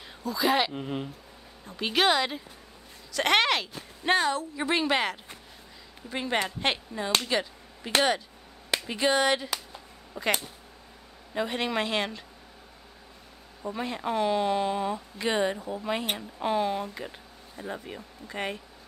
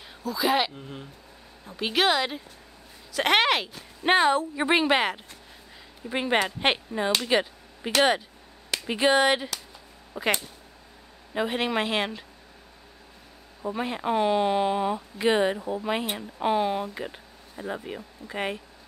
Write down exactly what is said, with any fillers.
Okay. Mm-hmm. Now be good. Say, hey! No, you're being bad. You're being bad. Hey, no, be good. Be good. Be good. Okay. No hitting my hand. Hold my hand. Aww. Good. Hold my hand. Aww. Good. I love you. Okay.